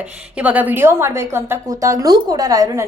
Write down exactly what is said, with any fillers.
ಇವಾಗ ವಿಡಿಯೋ ಮಾಡಬೇಕು ಅಂತ ಕೂತಾಗ್ಲೂ ಕೂಡ ರಾಯರು